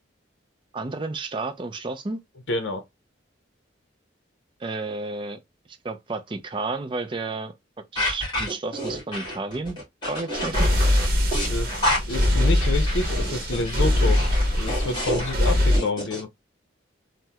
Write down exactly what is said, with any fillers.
Anderen Staat umschlossen? Genau. Äh, Ich glaube Vatikan, weil der praktisch umschlossen ist von Italien? Fragezeichen. Das ist nicht richtig, es ist Lesotho. Das wird von Südafrika umgeben.